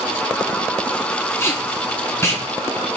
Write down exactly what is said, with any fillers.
(no speech)